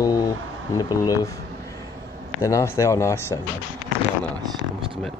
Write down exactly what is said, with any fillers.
Nibble of. They're nice. They are nice, so they are nice, I must admit.